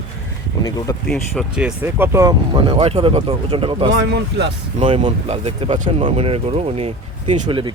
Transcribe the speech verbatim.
উনি গরুটা তিনশো চেয়েছে। কত মানে ওয়েট হবে কত, ওজনটা কত? নয় মন প্লাস। নয় মন প্লাস দেখতে পাচ্ছেন, নয় মনের গরু উনি তিনশো হলে